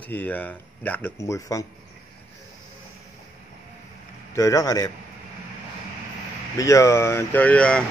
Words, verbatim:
thì đạt được mười phân. Trời rất là đẹp. Bây giờ chơi